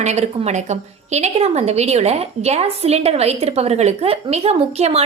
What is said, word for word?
அனைவருக்கும் வணக்கம். இன்னைக்கு நம்ம அந்த வீடியோல கேஸ் சிலிண்டர் வைத்திருப்பவர்களுக்கு மிக முக்கியமான